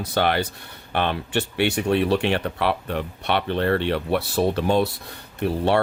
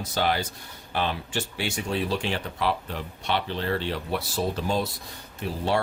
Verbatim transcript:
size. Um, just basically looking at the, pop, the popularity of what sold the most. The large